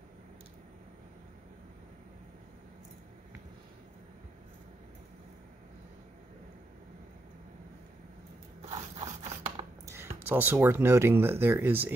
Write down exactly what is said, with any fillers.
It's also worth noting that there is